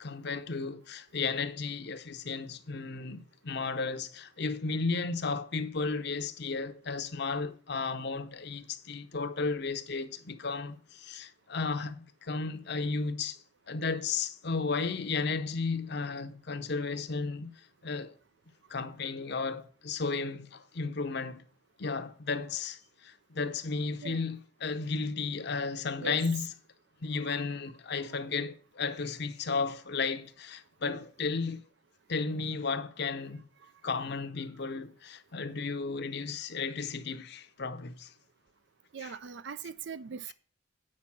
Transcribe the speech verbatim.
compared to the energy efficient um, models. If millions of people waste a, a small uh, amount each, the total wastage become uh, become a huge. That's uh, why energy uh, conservation uh, campaigning or so Im- improvement. Yeah, that's that's me feel uh, guilty. Uh, Yes. sometimes even I forget uh, to switch off light. But tell tell me, what can common people uh, do you reduce electricity problems? Yeah, uh, as I said before.